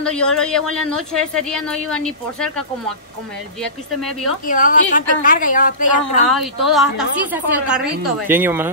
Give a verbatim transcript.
Cuando yo lo llevo en la noche, ese día no iba ni por cerca como, como el día que usted me vio. Y llevaba bastante y, carga, llevaba pega. Ajá, y todo, hasta así se hacía el carrito, ¿ves? ¿Quién iba más?